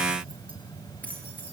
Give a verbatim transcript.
(no speech)